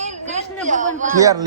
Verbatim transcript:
કૃષ્ણ ભગવાન